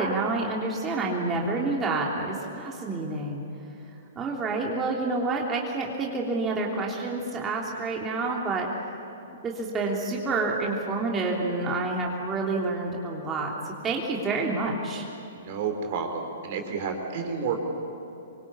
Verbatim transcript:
Now I understand. I never knew that. That is fascinating. All right. Well, you know what? I can't think of any other questions to ask right now, but this has been super informative and I have really learned a lot. So thank you very much. No problem. And if you have any more